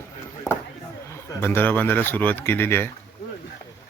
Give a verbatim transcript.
बंधारा बांधायला सुरुवात केलेली आहे.